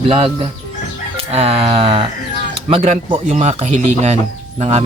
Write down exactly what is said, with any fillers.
vlog. Uh, mag-grant po yung mga kahilingan ng aming